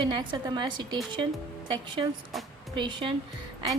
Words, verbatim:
next आता हमारा citation, sections, operation and